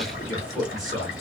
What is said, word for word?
Get foot inside.